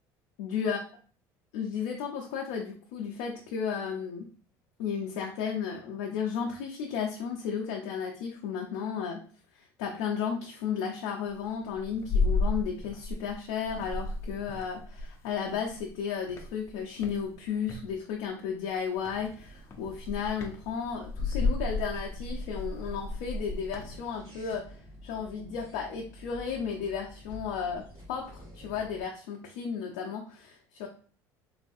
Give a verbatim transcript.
Du, heu, je disais, tu en penses quoi toi du coup du fait que, hem, il y ait une certaine, on va dire gentrification de ces looks alternatifs où maintenant, heu, tu as plein de gens qui font de l'achat-revente en ligne, qui vont vendre des pièces super chères alors que, heu, à la base c'était, heu, des trucs chinés aux puces ou des trucs un peu D I Y où au final on prend tous ces looks alternatifs et on on en fait des des versions un peu, heu, j'ai envie de dire pas épurées, mais des versions, heu, propres, tu vois? Des versions clean notamment sur